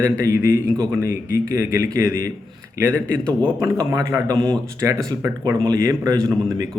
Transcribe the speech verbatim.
లేదంటే ఇది ఇంకొకరిని గీకే గెలికేది, లేదంటే ఇంత ఓపెన్గా మాట్లాడడము, స్టేటస్లు పెట్టుకోవడం వల్ల ఏం ప్రయోజనం ఉంది మీకు?